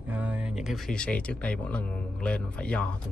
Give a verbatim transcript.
uh, những cái phi xe trước đây mỗi lần lên phải dò